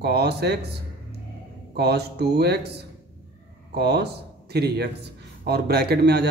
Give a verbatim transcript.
cos x, cos two x, cos three x और bracket में आ जाता